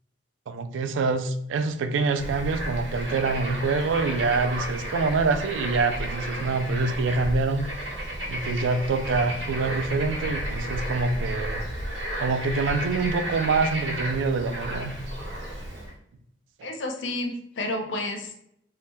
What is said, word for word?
Como que esos, esos pequeños cambios como que alteran el juego y ya dices, ¿cómo no era así? Y ya pues dices, no, pues es que ya cambiaron y pues ya toca jugar diferente y pues es como que, como que te mantiene un poco más entretenido de lo normal. Eso sí, pero pues